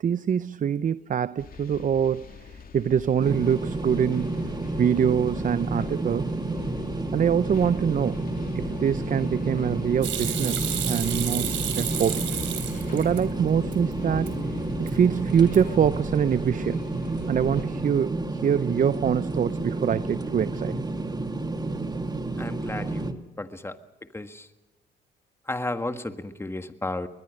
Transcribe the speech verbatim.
this is really practical or if it is only looks good in videos and articles. And I also want to know if this can become a real business and not just a hobby. So what I like most is that it feels future focused and efficient. And I want to hear, hear your honest thoughts before I get too excited. I'm glad you brought this up because I have also been curious about